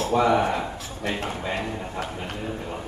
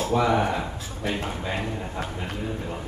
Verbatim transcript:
ว่าในฝั่งแบงค์นะครับนั้นเนื่องจากเรา